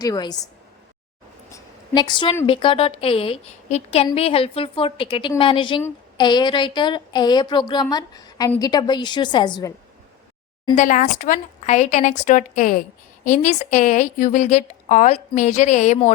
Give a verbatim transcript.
revise. Next one, Bika dot A I. It can be helpful for ticketing managing, A I writer, A I programmer, and GitHub issues as well. And the last one, I ten X dot A I. In this A I, you will get all major A I models